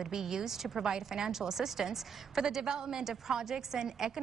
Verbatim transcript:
would be used to provide financial assistance for the development of projects and economic